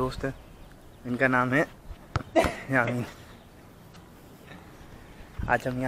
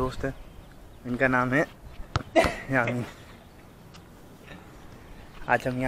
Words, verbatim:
दोस्त है, इनका नाम है यामीन। आज हम